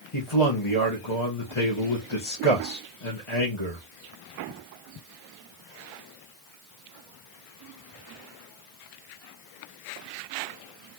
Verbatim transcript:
He flung the article on the table with disgust and anger.